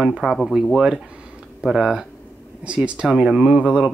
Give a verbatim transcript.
One probably would, but uh, see, it's telling me to move a little bit.